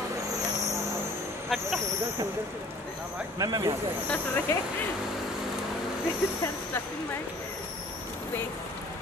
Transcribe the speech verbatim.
मैं मैं मैं